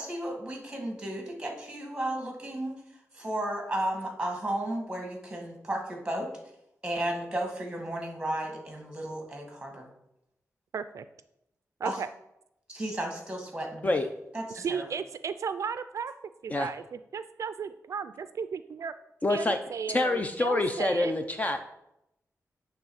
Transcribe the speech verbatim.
see what we can do to get you uh, looking for um, a home where you can park your boat and go for your morning ride in Little Egg Harbor. Perfect. Okay. Oh, geez, I'm still sweating. Great. That's see, terrible. it's it's a lot of practice, you yeah. guys. It just doesn't come just because you hear. Well, it's like Terry Story said in the chat.